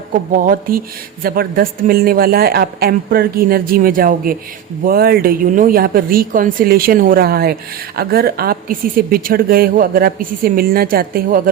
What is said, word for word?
आपको बहुत ही ज़बरदस्त मिलने वाला है। आप एम्परर की एनर्जी में जाओगे। वर्ल्ड यू नो यहाँ पे रिकॉन्सिलेशन हो रहा है। अगर आप किसी से बिछड़ गए हो, अगर आप किसी से मिलना चाहते हो, अगर